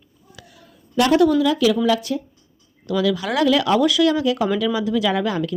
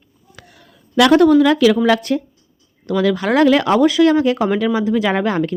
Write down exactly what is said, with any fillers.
দেখো তো বন্ধুরা কীরকম লাগছে। তোমাদের ভালো লাগলে অবশ্যই আমাকে কমেন্টের মাধ্যমে জানাবে। আমি